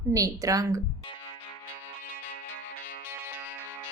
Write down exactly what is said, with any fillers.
નેત્રાંગ.